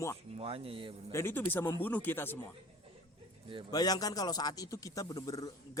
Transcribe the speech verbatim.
semua. Semuanya ya benar. Dan itu bisa membunuh kita semua. Ya, bayangkan kalau saat itu kita benar-benar